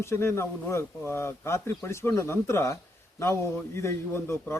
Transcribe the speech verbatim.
ನಾವು ಖಾತ್ರಿ ಪಡಿಸಿಕೊಂಡ ನಂತರ ನಾವು ಇದು ಈ ಒಂದು